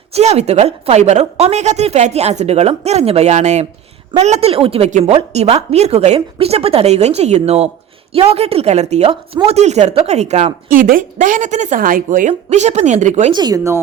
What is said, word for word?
Chia വിത്തുകൾ ഫൈബറും omega three fatty ആസിഡുകളും നിറഞ്ഞവയാണ്. വെള്ളത്തിൽ ഊറ്റിവെക്കുമ്പോൾ ഇവ വീർക്കുകയും വിശപ്പ് തടയുകയും ചെയ്യുന്നു. യോഗട്ടിൽ കലർത്തിയോ സ്മൂത്തിയിൽ ചേർത്തോ കഴിക്കാം. ഇത് ദഹനത്തിന് സഹായിക്കുകയും വിശപ്പ് നിയന്ത്രിക്കുകയും ചെയ്യുന്നു.